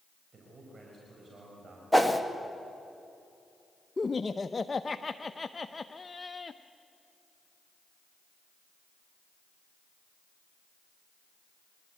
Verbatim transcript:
Den Ohrgrenzt tut es auch da.